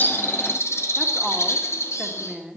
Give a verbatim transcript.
"That's all," said the man.